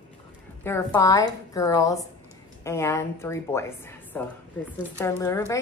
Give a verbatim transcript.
There are five girls and three boys. So this is their little vacation.